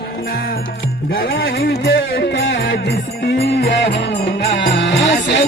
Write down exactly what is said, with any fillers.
गवाही देता जिसकी